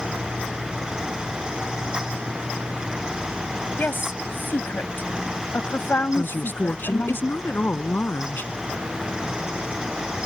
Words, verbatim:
Yes, secret. A profound secret is not at all large.